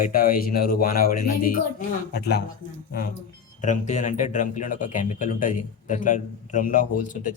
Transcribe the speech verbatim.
బయట వేసినారు వాన పడినది అట్లా డ్రమ్ క్లీనర్ అంటే డ్రమ్ క్లీనర్ ఒక కెమికల్ ఉంటుంది అట్లా డ్రమ్లో హోల్స్ ఉంటుంది